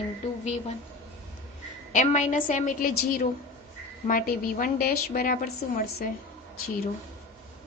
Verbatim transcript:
Into વી one. એમ minus M એટલે zero, માટે વી one dash બરાબર શું મળશે? જીરો.